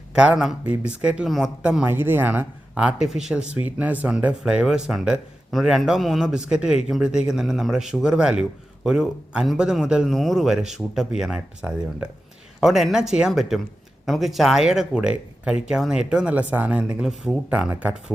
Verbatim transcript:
കാരണം ഈ ബിസ്ക്കറ്റിൽ മൊത്തം മൈദയാണ്, ആർട്ടിഫിഷ്യൽ സ്വീറ്റ്നേഴ്സ് ഉണ്ട്, ഫ്ലേവേഴ്സ് ഉണ്ട്. നമ്മൾ രണ്ടോ മൂന്നോ ബിസ്ക്കറ്റ് കഴിക്കുമ്പോഴത്തേക്കും തന്നെ നമ്മുടെ ഷുഗർ വാല്യൂ ഒരു അൻപത് മുതൽ നൂറ് വരെ ഷൂട്ടപ്പ് ചെയ്യാനായിട്ട് സാധ്യതയുണ്ട്. അതുകൊണ്ട് എന്നാ ചെയ്യാൻ പറ്റും? നമുക്ക് ചായയുടെ കൂടെ കഴിക്കാവുന്ന ഏറ്റവും നല്ല സാധനം എന്തെങ്കിലും ഫ്രൂട്ടാണ്, കട്ട് ഫ്രൂട്ട്.